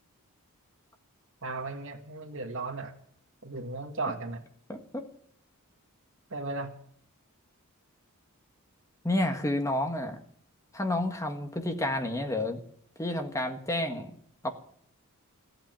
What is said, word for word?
เปล่าอะไรเงี้ยให้มันเดือดร้อนอ่ะคนอื่นไม่ต้องจอดกันอ่ะใช่ไหมล่ะเนี่ยคือน้องอ่ะถ้าน้องทำพฤติการอย่างเงี้ยเดี๋ยวพี่ทำการแจ้ง